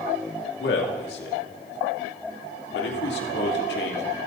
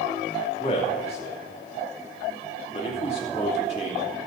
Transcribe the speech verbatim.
Well, he said, but if we suppose you change